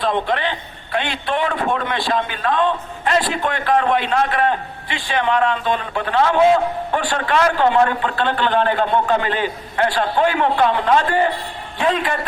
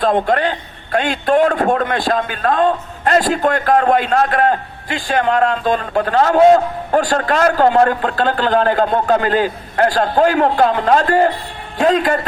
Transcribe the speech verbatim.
करें, कहीं तोड़ फोड़ में शामिल ना हो, ऐसी कोई कार्रवाई ना करें जिससे हमारा आंदोलन बदनाम हो और सरकार को हमारे ऊपर कलंक लगाने का मौका मिले। ऐसा कोई मौका हम ना दे, यही कहते